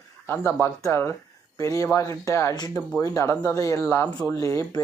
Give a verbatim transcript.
அந்த பக்தர் பெரியவா கிட்ட அழைச்சிட்டு போய் நடந்ததை எல்லாம் சொல்லி